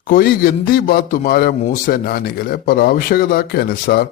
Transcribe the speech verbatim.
कोई गंदी बात तुम्हारे मुंह से ना निकले, पर आवश्यकता के अनुसार